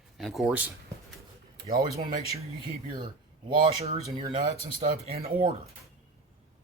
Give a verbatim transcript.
And of course, you always want to make sure you keep your washers and your nuts and stuff in order.